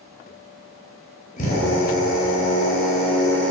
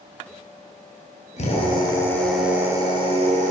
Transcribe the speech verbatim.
(no speech)